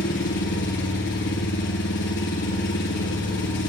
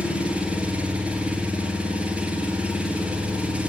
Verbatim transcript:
(no speech)